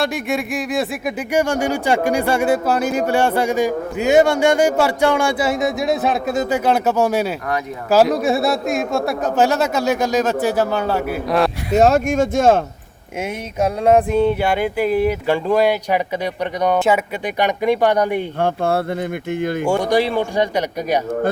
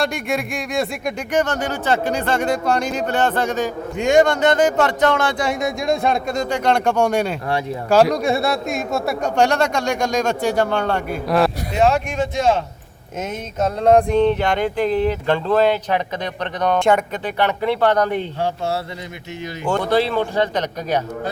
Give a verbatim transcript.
ਸਾਡੀ ਗਿਰ ਗਈ ਵੀ ਅਸੀਂ ਇੱਕ ਡਿੱਗੇ ਬੰਦੇ ਨੂੰ ਚੱਕ ਨਹੀਂ ਸਕਦੇ, ਪਾਣੀ ਨਹੀਂ ਪਿਲਾ ਸਕਦੇ ਵੀ ਇਹ ਬੰਦਿਆਂ ਦੇ ਪਰਚਾ ਹੋਣਾ ਚਾਹੀਦਾ ਜਿਹੜੇ ਸੜਕ ਦੇ ਉੱਤੇ ਕਣਕ ਪਾਉਂਦੇ ਨੇ। ਹਾਂਜੀ ਹਾਂ, ਕੱਲ ਨੂੰ ਕਿਸੇ ਦਾ ਧੀ ਪੁੱਤ ਪਹਿਲਾਂ ਤਾਂ ਕੱਲੇ ਕੱਲੇ ਬੱਚੇ ਜੰਮਣ ਲੱਗ ਗਏ ਤੇ ਆਹ ਕੀ ਵੱਜਿਆ? ਇਹੀ ਕੱਲ ਨਾ ਅਸੀਂ ਜਾਰੇ ਤੇ ਗੰਡੂਏ ਸੜਕ ਦੇ ਉੱਪਰ, ਕਦੋਂ ਸੜਕ ਤੇ ਕਣਕ ਨਹੀਂ ਪਾ ਦਿੰਦੇ ਹਾਂ, ਪਾ ਦਿੰਦੇ ਮਿੱਟੀ ਜਿਹੀ, ਉਹ ਤੋਂ ਹੀ ਮੋਟਰਸਾਈਕਲ ਤਿਲਕ ਗਿਆ।